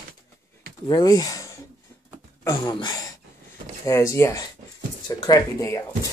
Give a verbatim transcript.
Really? Um, as, yeah, it's a crappy day out.